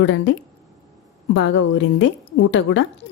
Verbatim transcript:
చూడండి బాగా ఊరింది. ఊట కూడా